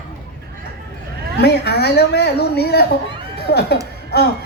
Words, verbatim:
ไม่อายแล้วแม่รุ่นนี้แล้วอ้าว